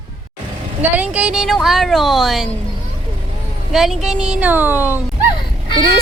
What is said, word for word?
Galing kay Ninong Aaron. Galing kay Ninong. Bilis